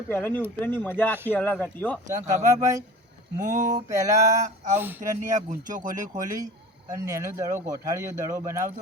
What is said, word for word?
પહેલાની ઉત્તરાયણની મજા આખી અલગ હતી હો. તને ખબર ભાઈ, હું પહેલા આ ઉત્તરાયણની આ ગુંચો ખોલી ખોલી અને એનો દડો ગોઠાળીયો દડો બનાવતો